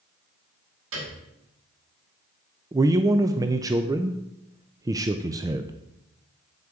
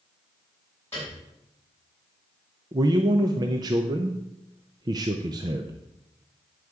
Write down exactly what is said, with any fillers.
Were you one of many children? He shook his head.